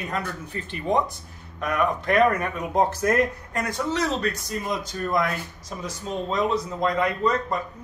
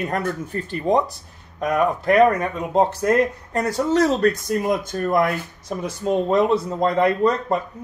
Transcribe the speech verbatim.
one hundred fifty watts uh, of power in that little box there, and it's a little bit similar to a, some of the small welders in the way they work, but